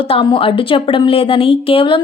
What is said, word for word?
తాము అడ్డు చెప్పడం లేదని కేవలం